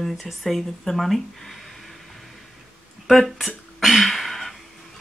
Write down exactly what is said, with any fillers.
to save the money. But